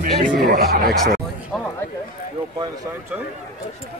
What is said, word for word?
Excellent. Oh, okay. You're playing the same team?